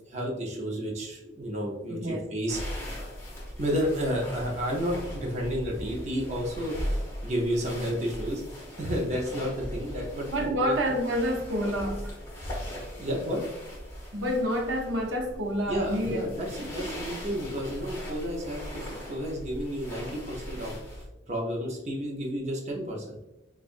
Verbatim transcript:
health issues which you know which you Yes. face. Whether uh, uh, I'm not defending the tea, tea also give you some health issues. That's not the thing. That but But not uh, as much as cola. yeah, what? But not as much as cola. Yeah, We yeah, that's it. That's the thing because you know cola is have- cola is giving you ninety percent of problems. Tea will give you just ten percent.